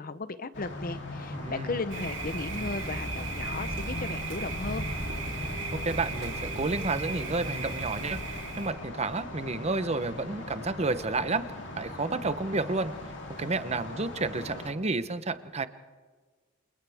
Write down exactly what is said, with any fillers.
Hổng có bị áp lực nè. Bạn cứ linh hoạt giữa nghỉ ngơi và hành động nhỏ sẽ giúp cho bạn chủ động hơn. OK bạn, mình sẽ cố linh hoạt giữa nghỉ ngơi và hành động nhỏ nhé. Nhưng mà thỉnh thoảng á, mình nghỉ ngơi rồi mà vẫn cảm giác lười trở lại lắm, lại khó bắt đầu công việc luôn. Một cái mẹo nào giúp chuyển từ trạng thái nghỉ sang trạng thái